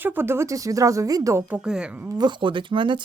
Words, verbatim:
Щоб подивитись відразу відео, поки виходить в мене